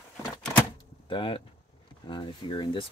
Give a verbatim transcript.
that. Uh, if you're in this